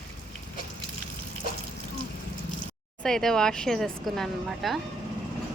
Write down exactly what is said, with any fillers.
అయితే వాష్ చేసేసుకున్నాను అనమాట.